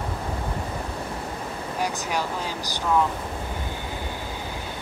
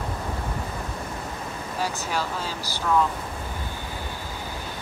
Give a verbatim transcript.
Exhale, I am strong.